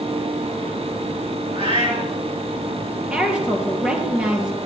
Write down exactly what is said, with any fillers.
Aristotle recognized